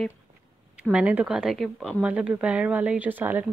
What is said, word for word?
मैंने तो कहा था कि मतलब दोपहर वाला ही जो सालन